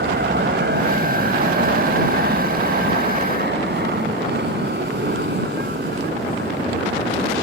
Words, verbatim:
(no speech)